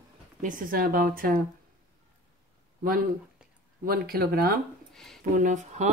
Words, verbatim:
This is about uh, one one kilogram, spoon of half.